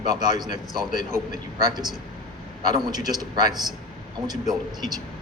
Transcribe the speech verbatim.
about values and ethics all day and hoping that you practice it. I don't want you just to practice it. I want you to be able to teach it.